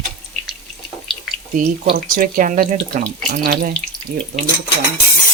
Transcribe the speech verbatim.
തീ കുറച്ച് വെക്കാണ്ട് തന്നെ എടുക്കണം, എന്നാലേ ഈ ഇതുകൊണ്ട് എടുക്കാൻ